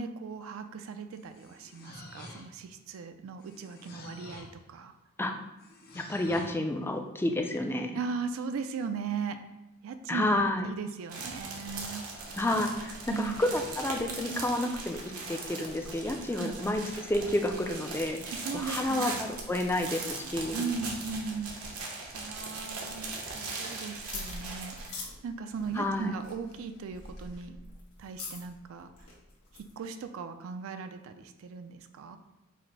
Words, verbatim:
こう把握されてたりはしますか？その支出の内訳の割合とか。あ、やっぱり家賃は大きいですよね。ああ、そうですよね。家賃は大きいはですよね。い。はい。なんか服だったら別に買わなくても生きていけるんですけど、家賃は毎月請求が来るので、もうそうです払わざるを得ないですうんうんうし、ん。そうですよね。なんかその家賃がは大きいということに対してなんか引っ越しとかは考えられたりしてるんですか？